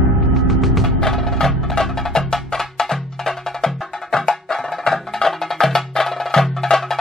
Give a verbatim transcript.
(no speech)